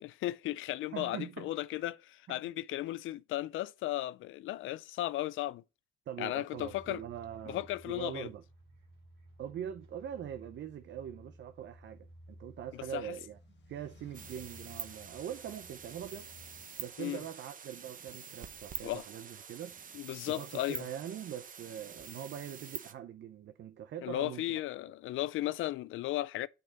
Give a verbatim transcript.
يخلّيهم بقى قاعدين في الأوضة كده، قاعدين بيتكلموا لسه أنت أنت يا اسطى ب لأ يا اسطى صعب أوي، صعب. طب يعني أنا يبقى كنت خلاص، يبقى بافكّر انا بافكّر في لون ندور أبيض. بقى. ابيض ابيض هيبقى بيزك قوي، ملوش علاقه باي حاجه. انت قلت عايز بس حاجه هاحس يعني فيها سيم الجيمنج نوعا ما، او انت ممكن تعمل ابيض بس تبدا إمم، بقى تعدل بقى وتعمل كرافت وحاجات واه وحاجات زي كده. بالضبط بفكر فيها أيوه. يعني، بس آه، ان هو بقى هي اللي تدي ايحاء للجيمنج، لكن كحيطه اللي انا هو ممكن فيه اللي هو فيه مثلًا اللي هو الحاجات